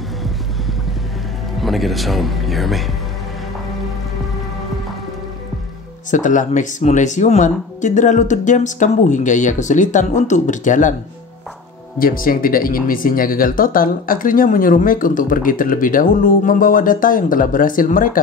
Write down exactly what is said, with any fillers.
I'm gonna get us home, you hear me? Setelah Max mulai siuman, cedera lutut James kambuh hingga ia kesulitan untuk berjalan. James yang tidak ingin misinya gagal total, akhirnya menyuruh Max untuk pergi terlebih dahulu membawa data yang telah berhasil mereka